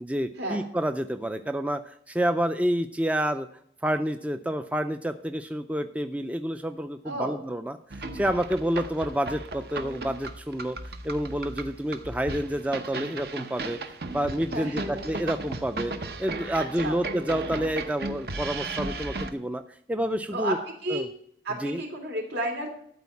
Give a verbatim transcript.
যে কি হ্যাঁ। করা যেতে পারে। কেননা সে আবার এই চেয়ার, ফার্নিচার তারপর ফার্নিচার থেকে শুরু করে টেবিল এগুলো সম্পর্কে খুব ভালো ও! ধারণা। সে আমাকে বলল, "তোমার বাজেট কত?" এবং বাজেট শুনল এবং বলল, "যদি তুমি একটু হাই রেঞ্জ এ যাও তাহলে এরকম পাবে বা মিড হ্যাঁ, রেঞ্জ এ হ্যাঁ। থাকলে এরকম পাবে। এদ আর যদি আচ্ছা। লো তে যাও তাহলে এটা ব পরামর্শ আমি তোমাকে দিব না।" এভাবে তো শুধু আপনি কি, আ আপনি জি। কি কোন রিক্লাইনার